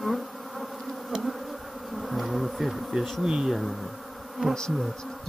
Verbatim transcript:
فيه فيه شويه يعني. سمعت